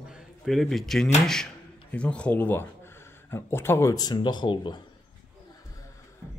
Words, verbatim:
Belə bir geniş, evin xolu var. Yəni, otaq ölçüsündə xoldur.